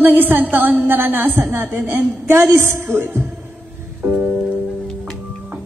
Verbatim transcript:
ng isang taon naranasan natin, and God is good.